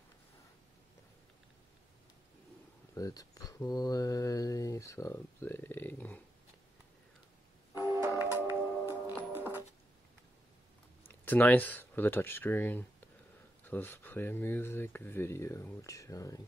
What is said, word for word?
Let's play something. It's nice for the touchscreen. So let's play a music video, which I